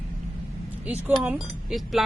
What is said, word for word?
इसको हम इस प्लांट